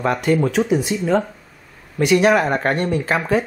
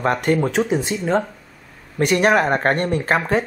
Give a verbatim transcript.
và thêm một chút tiền ship nữa. Mình xin nhắc lại là cá nhân mình cam kết